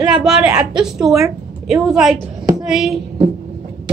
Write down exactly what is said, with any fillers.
and I bought it at the store. It was like three